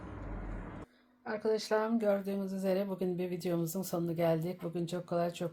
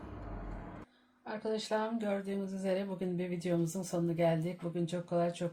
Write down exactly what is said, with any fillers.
Arkadaşlarım, gördüğünüz üzere bugün bir videomuzun sonuna geldik. Bugün çok kolay, çok